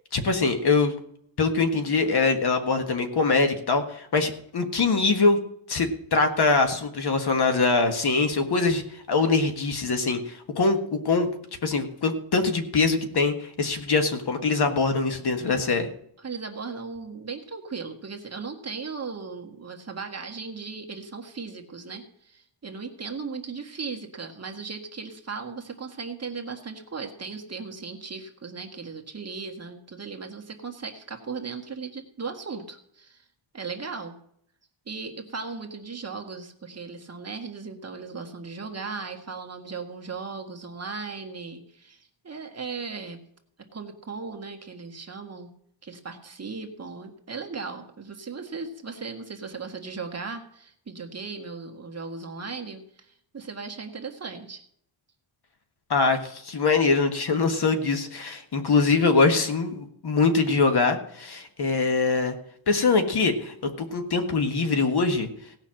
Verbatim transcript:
Tipo assim, eu, pelo que eu entendi, ela, ela aborda também comédia e tal, mas em que nível se trata assuntos relacionados à ciência ou coisas, ou nerdices, assim? O quão, o quão, tipo assim, quanto- tanto de peso que tem esse tipo de assunto? Como é que eles abordam isso dentro da série? Olha, eles abordam bem tranquilo, porque assim, eu não tenho essa bagagem de. Eles são físicos, né? Eu não entendo muito de física, mas o jeito que eles falam você consegue entender bastante coisa. Tem os termos científicos, né, que eles utilizam, tudo ali, mas você consegue ficar por dentro ali de- do assunto. É legal. E falam muito de jogos, porque eles são nerds, então eles gostam de jogar, e falam o nome de alguns jogos online. É, é, é Comic Con, né, que eles chamam, que eles participam. É legal. Se você, se você, não sei se você gosta de jogar videogame ou, ou jogos online, você vai achar interessante. Ah, que maneiro, não tinha noção disso. Inclusive, eu gosto sim muito de jogar. É, Pensando aqui, eu tô com tempo livre hoje.